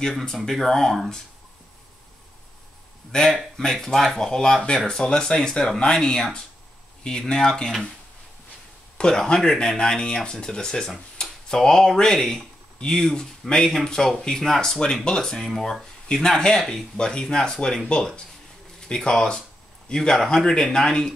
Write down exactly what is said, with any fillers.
give them some bigger arms. That makes life a whole lot better. So let's say instead of ninety amps, he now can put one hundred ninety amps into the system. So already you've made him so he's not sweating bullets anymore. He's not happy, but he's not sweating bullets because you got one hundred ninety